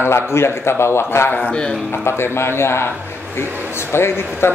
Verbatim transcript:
lagu yang kita bawakan, yeah. apa temanya, supaya ini kita